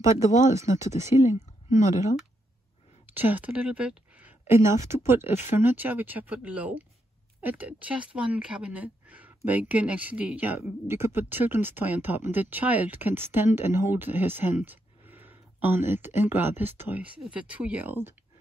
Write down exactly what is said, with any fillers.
But the wall is not to the ceiling. Not at all. Just a little bit. Enough to put a furniture, which I put low. At just one cabinet. Where you can actually, yeah, you could put children's toy on top. And the child can stand and hold his hand on it and grab his toys. It's a two-year-old.